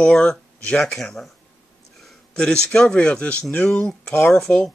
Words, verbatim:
or jackhammer. The discovery of this new, powerful